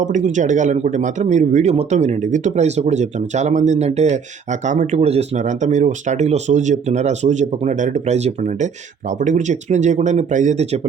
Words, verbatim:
Property గురించి అడగాలనుకుంటే మాత్రం మీరు వీడియో మొత్తం వినండి, విత్ ప్రైస్తో కూడా చెప్తాను. చాలామంది ఏంటంటే ఆ కామెంట్లు కూడా చేస్తున్నారు, అంతా మీరు స్టార్టింగ్లో సోజ్ చెప్తున్నారు, ఆ సోజ్ చెప్పకుండా డైరెక్ట్ ప్రైస్ చెప్పండి అంటే ప్రాపర్టీ గురించి ఎక్స్ప్లెయిన్ చేయకుండా నేను ప్రైస్ అయితే చెప్పలేదు.